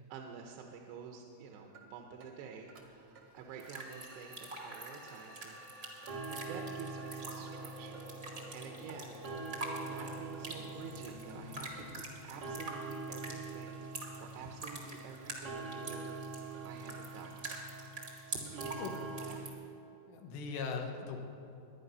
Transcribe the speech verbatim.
unless something goes, you know, bump in the day. I write down those things, I prioritize them. That gives us the structure. And again, I'm so rigid that I have to do absolutely everything or absolutely everything in the order I have it documented. The, uh, the